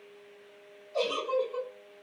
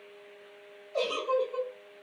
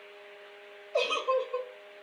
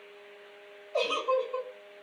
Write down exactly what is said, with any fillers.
(no speech)